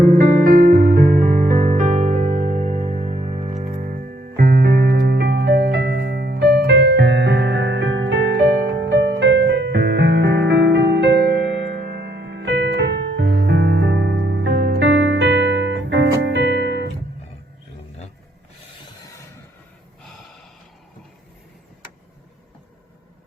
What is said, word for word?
(no speech)